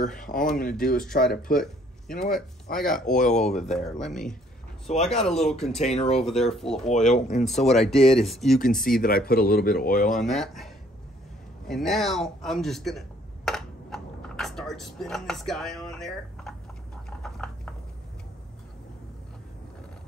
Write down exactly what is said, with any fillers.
All I'm gonna do is try to put, you know what? I got oil over there. Let me, so I got a little container over there full of oil. And so what I did is, you can see that I put a little bit of oil on that. And now I'm just gonna start spinning this guy on there.